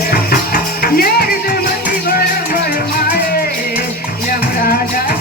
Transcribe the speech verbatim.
(no speech)